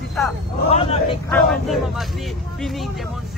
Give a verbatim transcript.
Mamacita, con la che cavani mamati, finite